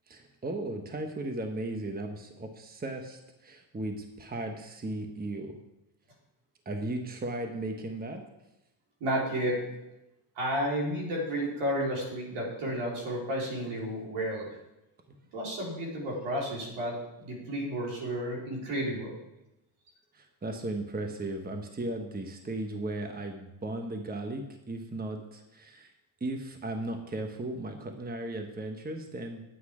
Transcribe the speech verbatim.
Oh, Thai food is amazing. I'm s- obsessed with pad see ew. Have you tried making that? Not yet. I made a green curry last week that turned out surprisingly well. It was a bit of a process, but the flavors were incredible. That's so impressive. I'm still at the stage where I burn the garlic. If not, if I'm not careful, my culinary adventures then